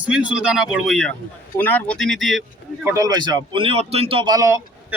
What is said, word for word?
ইয়াসমিন সুলতানা বড়বইয়া ওনার প্রতিনিধি পটল ভাই সাহেব উনি অত্যন্ত ভালো